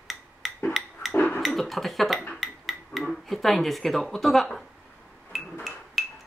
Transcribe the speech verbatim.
ちょっと叩き方下手いんですけど、音が